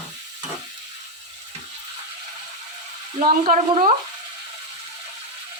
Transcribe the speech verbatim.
লঙ্কার গুঁড়ো,